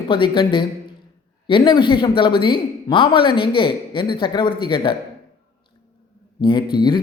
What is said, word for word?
இருப்பதைக் கண்டு, என்ன விசேஷம் தளபதி, மாமல்லன் எங்கே என்று சக்கரவர்த்தி கேட்டார். நேற்று இரு